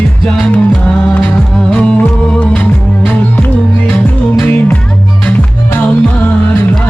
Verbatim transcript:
জানো না ও তুমি তুমি আমার